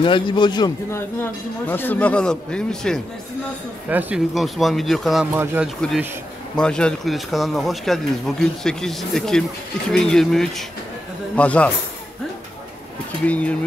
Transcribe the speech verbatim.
Günaydın İbo'cum. Günaydın abicim, hoş Nasılsın geldin. Bakalım, iyi misin? Siz nasılsınız? Her şey Hüküm Osman Video kanal Maceracı Kudiş, Maceracı Kudiş kanalına hoş geldiniz. Bugün sekiz Ekim iki bin yirmi üç Pazar. iki bin yirmi üç